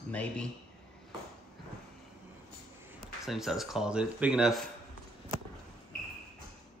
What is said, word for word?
maybe. Same size closet. It's big enough